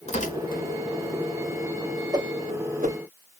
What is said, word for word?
(no speech)